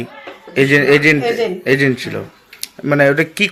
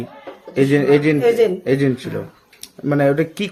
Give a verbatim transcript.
agent agent agent ছিল, মানে ওটা কি